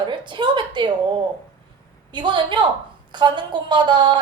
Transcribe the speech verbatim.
를 체험했대요. 이거는요, 가는 곳마다